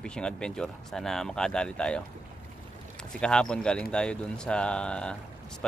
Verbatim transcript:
fishing adventure. Sana makadali tayo. Kasi kahapon galing tayo dun sa